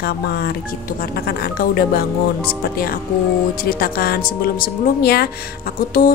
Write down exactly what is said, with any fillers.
kamar gitu, karena kan Anka udah bangun. Seperti yang aku ceritakan sebelum-sebelumnya, aku tuh